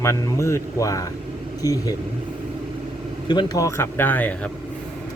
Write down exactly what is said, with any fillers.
มันมืดกว่าที่เห็นคือมันพอขับได้อะครับ